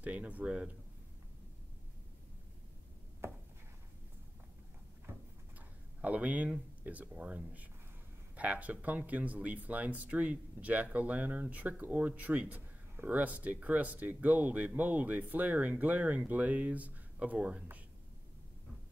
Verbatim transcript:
Dane of red. Halloween is orange. Patch of pumpkins, leaf-lined street, jack-o'-lantern, trick or treat, rusty, crusty, goldy, moldy, flaring, glaring blaze of orange.